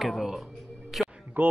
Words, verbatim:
けど、